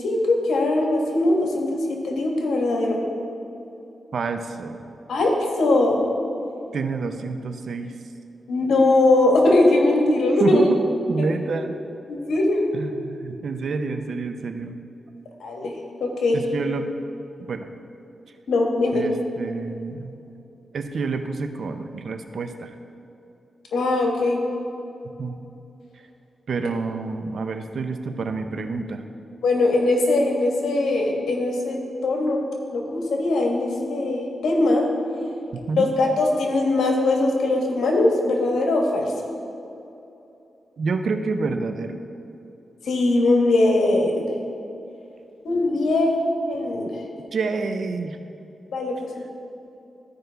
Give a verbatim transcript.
cinco, que ahora algo así, ¿no? doscientos siete, digo que verdadero. Falso. ¡Falso! Tiene doscientos seis. No, qué mentiroso. Neta. ¿En serio? En serio, en serio, en serio. Dale, ok. Es que yo lo... Bueno. No, ni este... Es que yo le puse con respuesta. Ah, ok. Pero, a ver, estoy listo para mi pregunta. Bueno, en ese, en ese, en ese tono, ¿cómo sería? En ese tema, uh-huh. ¿Los gatos tienen más huesos que los humanos? ¿Verdadero o falso? Yo creo que verdadero. Sí, muy bien. Muy bien. Yay. Vale, pues.